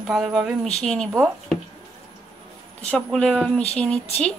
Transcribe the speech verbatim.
ভালোভাবে মিশিয়ে নিব। তো সবগুলো এভাবে মিশিয়ে নিচ্ছি।